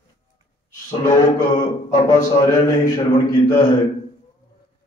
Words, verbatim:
ਸ਼ਲੋਕ ਆਪਾਂ ਸਾਰਿਆਂ ਨੇ ਹੀ ਸ਼ਰਵਣ ਕੀਤਾ ਹੈ।